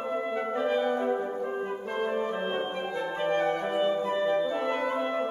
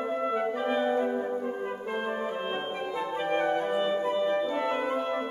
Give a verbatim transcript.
(no speech)